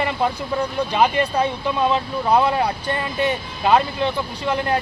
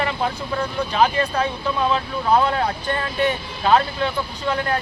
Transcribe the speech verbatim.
పరిశుభ్రతలో జాతీయ స్థాయి ఉత్తమ అవార్డులు రావాలి వచ్చాయంటే కార్మికుల యొక్క కృషి వల్లనే